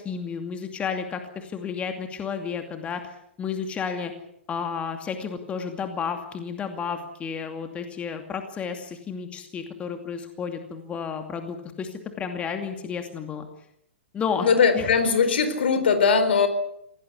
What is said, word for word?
химию, мы изучали, как это все влияет на человека, да, мы изучали а, всякие вот тоже добавки, недобавки, вот эти процессы химические, которые происходят в продуктах. То есть это прям реально интересно было. Но Ну, это прям звучит круто, да, но